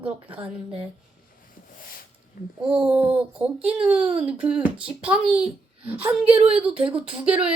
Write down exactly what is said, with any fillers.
그렇게 가는데 어 거기는 그 지팡이 한 개로 해도 되고 두 개로